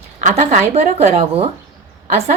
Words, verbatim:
आता काय बरं करावं असा